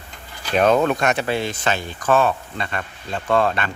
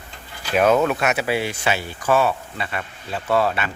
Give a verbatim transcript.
เดี๋ยวลูกค้าจะไปใส่คอกนะครับแล้วก็ดาม